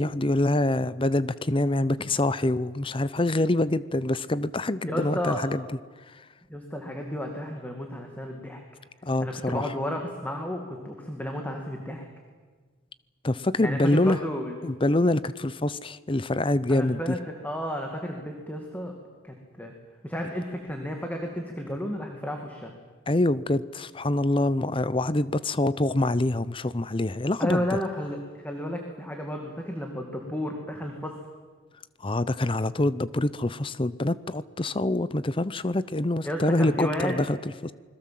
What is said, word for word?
يقعد يقول لها بدل بكي نام يعني بكي صاحي، ومش عارف حاجة غريبة جدا، بس كانت بتضحك يا جدا وقتها الحاجات اسطى، دي. يا اسطى الحاجات دي وقتها احنا كنا بنموت على نفسنا بالضحك. اه انا كنت بقعد بصراحة. ورا بسمعه وكنت اقسم بالله اموت على نفسي بالضحك. طب فاكر يعني فاكر البالونة؟ برضو. البالونة اللي كانت في الفصل اللي فرقعت انا جامد دي. فاكر اه انا فاكر البنت يا اسطى كانت مش عارف ايه الفكره ان هي فجاه جت تمسك البالونه راح تفرقع في وشها. ايوه بجد سبحان الله الم... وقعدت بقى تصوت واغمى عليها ومش اغمى عليها، ايه العبط ايوه لا ده. لا خلي خلي بالك في حاجه برضه فاكر لما الدبور دخل الفصل. اه ده كان على طول الدبور يدخل الفصل والبنات تقعد تصوت ما تفهمش ولا كأنه يا اسطى مثلا كان في هليكوبتر واحد دخلت الفصل.